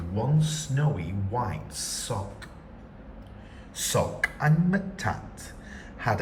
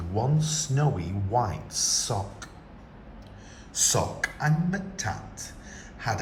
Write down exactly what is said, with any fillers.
one snowy white sock. Sock and McTat had